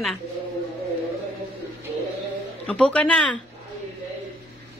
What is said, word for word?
Na. Upo ka na.